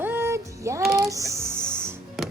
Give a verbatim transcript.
Good. Yes.